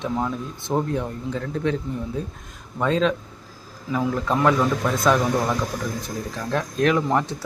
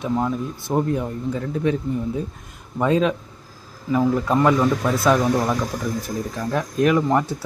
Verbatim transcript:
மாணவி சோபியா இவங்க ரெண்டு பேருக்குமே வந்து வைர உங்களுக்கு கம்மல் வந்து பரிசாக வந்து வழங்கப்பட்டிருக்குன்னு சொல்லியிருக்காங்க. ஏழு மாற்றுத்